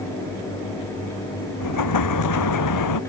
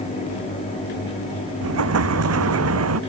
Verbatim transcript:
(no speech)